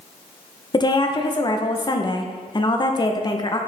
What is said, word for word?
The day after his arrival was Sunday, and all that day the banker